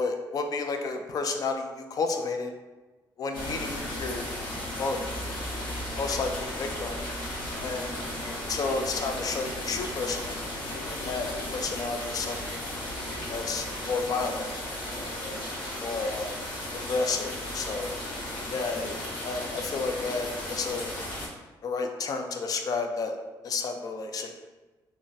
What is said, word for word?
But what made like a personality you cultivated when meeting your well, most likely victim, and until it's time to show you the true person, and that personality is something that's more violent, more uh, aggressive. So yeah, I, I feel like that it's a the right term to describe that this type of like shit.